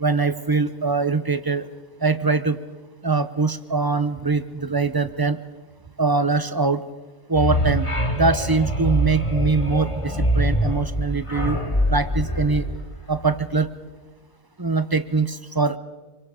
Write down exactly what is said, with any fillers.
When I feel uh, irritated, I try to uh, push on, breathe rather than uh, lash out over time. That seems to make me more disciplined emotionally. Do you practice any uh, particular mm, techniques for